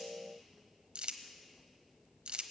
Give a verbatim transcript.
(no speech)